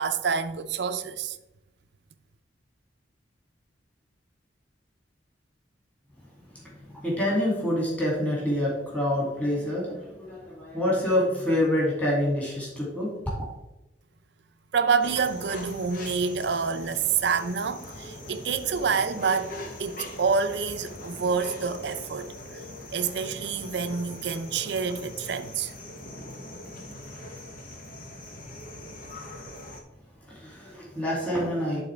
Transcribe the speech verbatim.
pasta and good sauces. Italian food is definitely a crowd pleaser. What's your favorite Italian dishes to cook? Probably a good homemade uh, lasagna. It takes a while, but it's always worth the effort, especially when you can share it with friends. Lasagna,